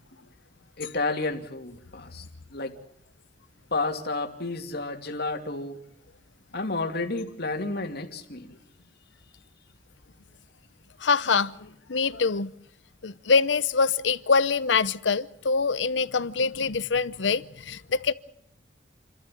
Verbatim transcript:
Italian food, fast like pasta, pizza, gelato. I'm already planning my next meal. Haha, me too. Venice was equally magical, though in a completely different way. The